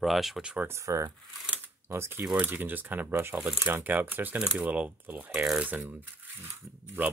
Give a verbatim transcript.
brush, which works for most keyboards. You can just kind of brush all the junk out because there's going to be little little hairs and rubble